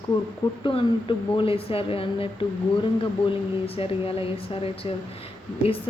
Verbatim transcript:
Score కొట్టు అన్నట్టు bowl వేశారు, అన్నట్టు ఘోరంగా బౌలింగ్ వేశారు ఇవాళ ఎస్ఆర్హెచ్.